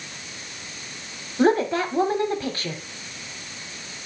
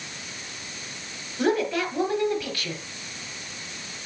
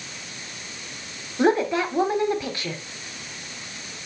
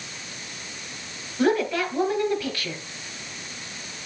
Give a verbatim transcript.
Look at that woman in the picture.